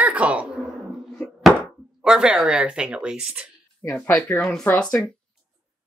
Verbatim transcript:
Miracle. Or a very rare thing, at least. You gonna pipe your own frosting?